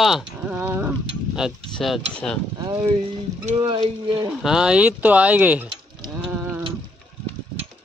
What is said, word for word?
अच्छा अच्छा हाँ ईद तो आ गई है।